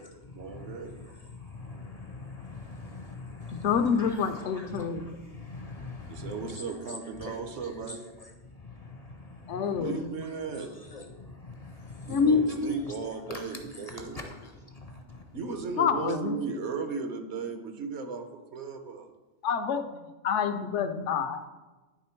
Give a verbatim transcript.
Jordan look like eighteen. You said, what's up, Compton dog? What's up, man? Oh. Where you been at? Hear me? Sleep all day. You was in the lobby earlier today, but you got off a club. I was, I was, uh,